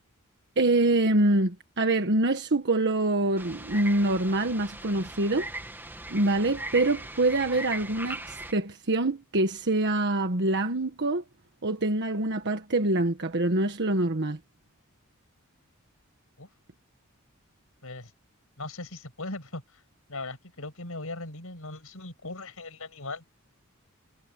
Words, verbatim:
Em, a ver, no es su color normal más conocido, ¿vale? Pero puede haber alguna excepción que sea blanco o tenga alguna parte blanca, pero no es lo normal. Uf, pues no sé si se puede, pero la verdad es que creo que me voy a rendir. No, no se me ocurre el animal.